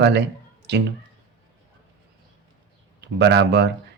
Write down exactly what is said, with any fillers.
वाले चिन्ह बराबर